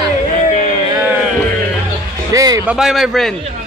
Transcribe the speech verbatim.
Okay, bye-bye my friend.